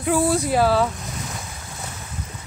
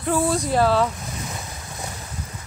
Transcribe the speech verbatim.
cruise या